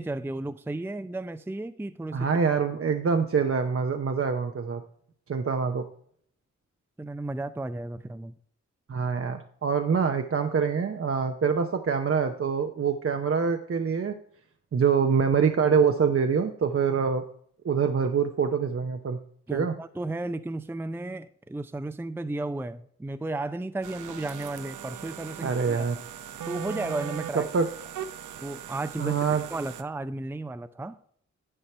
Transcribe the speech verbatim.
चढ़ के वो लोग सही है एकदम ऐसे ही है कि थोड़े से हाँ तो यार, एकदम चिल है, मजा मजा आएगा उनके साथ, चिंता ना करो। तो मैंने मजा तो आ जाएगा फिर हमें। हाँ यार, और ना एक काम करेंगे, आ, तेरे पास तो कैमरा है, तो वो कैमरा के लिए जो मेमोरी कार्ड है वो सब ले लियो, तो फिर आ, उधर भरपूर फोटो खिंचवाएंगे अपन, ठीक है। कैमरा तो है लेकिन उसे मैंने जो सर्विसिंग पे दिया हुआ है, मेरे को याद नहीं था कि हम लोग जाने वाले परसों ही सर्विसिंग पे अरे दिया। यार, तो हो जाएगा, मैंने मैं ट्राई। कब तक? वो आज वैसे हाँ, मिलने वाला था, आज मिलने ही वाला था।